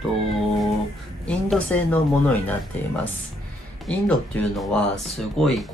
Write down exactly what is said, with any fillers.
とインド製のものになっています。インドっていうのはすごい